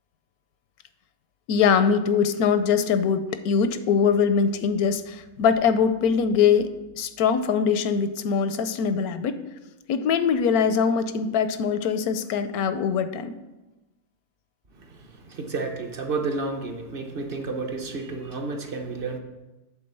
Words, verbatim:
Yeah, me too. It's not just about huge, overwhelming changes, but about building a strong foundation with small, sustainable habit. It made me realize how much impact small choices can have over time. Exactly, it's about the long game. It makes me think about history too. How much can we learn